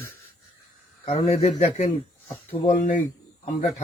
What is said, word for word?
কারণ এদের দেখেন অর্থবল নেই। আমরা